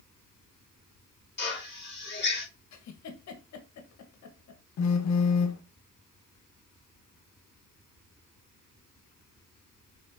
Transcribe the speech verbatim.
Mm-hmm.